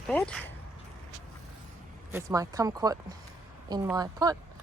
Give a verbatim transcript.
bed with my kumquat in my pot.